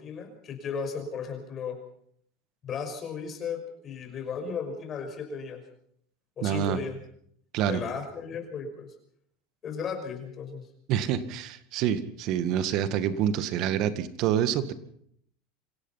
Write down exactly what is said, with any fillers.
que quiero hacer, por ejemplo, brazo, bíceps, y le digo, hazme una rutina de siete días o cinco Ah, días. Me claro. la hace, viejo, y pues es gratis, entonces. Sí, sí, no sé hasta qué punto será gratis todo eso,